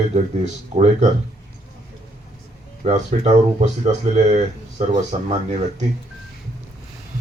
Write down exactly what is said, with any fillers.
जगदीश कोळेकर, व्यासपीठावर उपस्थित असलेले सर्व सन्मान्य व्यक्ती,